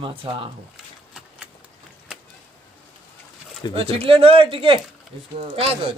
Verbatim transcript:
माछा छिटले न टिके यसको कहाँ गयो